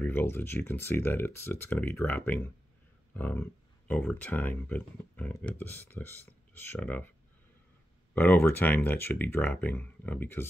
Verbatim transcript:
voltage, you can see that it's it's going to be dropping um, over time. But uh, this this just shut off. But over time, that should be dropping uh, because